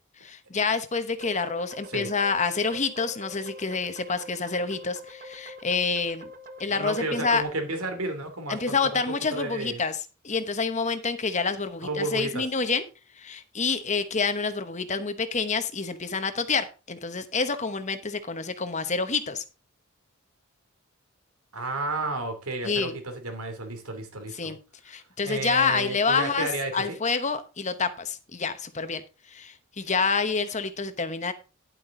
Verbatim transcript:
Ya después de que el arroz Sí. empieza a hacer ojitos, no sé si que se- sepas qué es hacer ojitos, eh, el No, arroz que, o sea, empieza, como que empieza a hervir, ¿no? Como a empieza a soltar un botar muchas poquito de... burbujitas y entonces hay un momento en que ya las Como burbujitas se burbujitas. disminuyen y eh, quedan unas burbujitas muy pequeñas y se empiezan a totear. Entonces eso comúnmente se conoce como hacer ojitos. Ah, ok, de hacer Sí, ojitos se llama eso. Listo, listo, listo. sí. Entonces ya ahí le Eh, y ya quedaría bajas hecho, al ¿sí? fuego y lo tapas y ya, súper bien. Y ya ahí el solito se termina